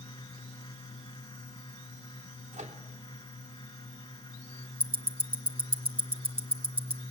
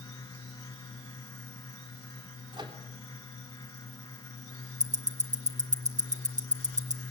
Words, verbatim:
(no speech)